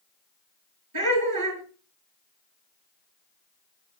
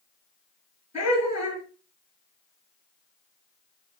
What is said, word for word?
(no speech)